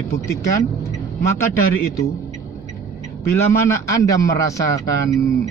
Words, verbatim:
dibuktikan. Maka dari itu, bila mana Anda merasakan